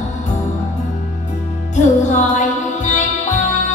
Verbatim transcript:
thử hỏi